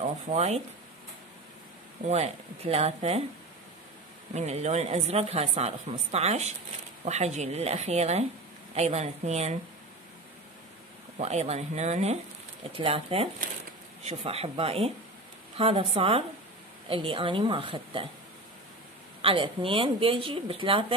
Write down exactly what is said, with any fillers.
اوف وايت وثلاثة من اللون الازرق، هاي صار خمسة عشر. وحجي للاخيرة ايضا اثنين وايضا هنا ثلاثة. شوفوا احبائي هذا صار اللي اني ما اخذته على اثنين بيجي بثلاثة